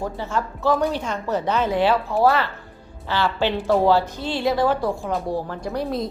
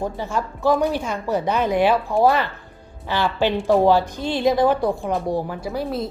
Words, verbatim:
นะครับก็ไม่มีทางเปิดได้แล้วเพราะว่าอ่าเป็นตัวที่เรียกได้ว่าตัวคอลลาโบมันจะไม่มี